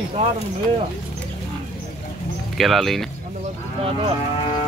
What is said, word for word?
Get a line.